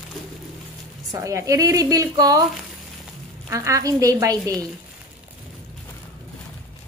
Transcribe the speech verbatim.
So, ayan. I-reveal ko ang aking day by day.